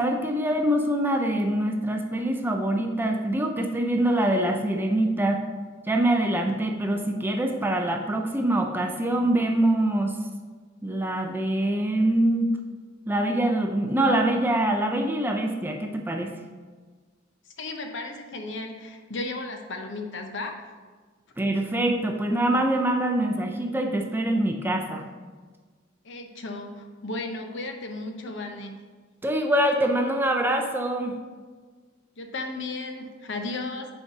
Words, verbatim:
A ver que ya vemos una de nuestras pelis favoritas. Te digo que estoy viendo la de La Sirenita. Ya me adelanté, pero si quieres para la próxima ocasión vemos la de La Bella no, la Bella, la Bella y la Bestia. ¿Qué te parece? Sí, me parece genial. Yo llevo las palomitas, ¿va? Perfecto, pues nada más me mandas mensajito y te espero en mi casa. Hecho. Bueno, cuídate mucho, Vane. Tú igual, te mando un abrazo. Yo también. Adiós.